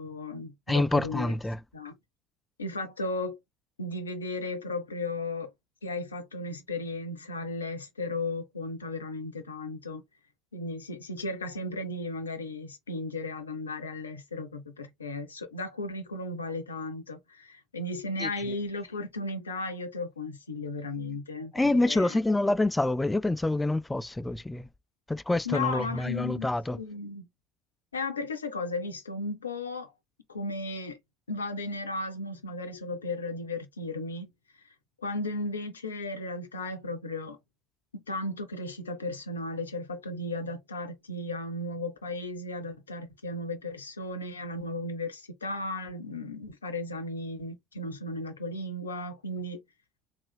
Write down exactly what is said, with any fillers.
È troppo importante. onesta. Il fatto di vedere proprio che hai fatto un'esperienza all'estero conta veramente tanto. Quindi si, si cerca sempre di magari spingere ad andare all'estero proprio perché so- da curriculum vale tanto. Quindi se ne Sì, sì. hai l'opportunità io te lo consiglio veramente E invece lo perché sai che non la pensavo, que- io pensavo che non fosse così. Per questo non no, l'ho ma mai valutato. infatti, eh, ma perché sai cosa? Hai visto un po' come vado in Erasmus magari solo per divertirmi, quando invece in realtà è proprio tanto crescita personale, cioè il fatto di adattarti a un nuovo paese, adattarti a nuove persone, alla nuova università, mm, fare esami che non sono nella tua lingua, quindi